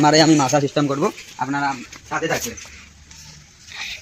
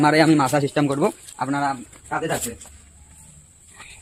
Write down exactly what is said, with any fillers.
আপনারে আমি মাছা সিস্টেম করব, আপনারা সাথে থাকবেন।